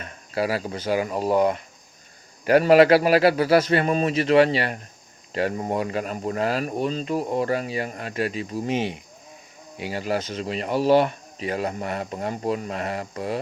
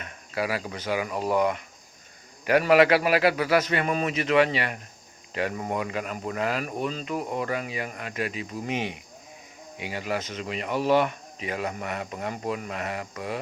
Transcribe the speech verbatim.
karena kebesaran Allah. Dan malaikat-malaikat bertasbih memuji Tuhannya dan memohonkan ampunan untuk orang yang ada di bumi. Ingatlah sesungguhnya Allah, Dialah Maha Pengampun, Maha Pe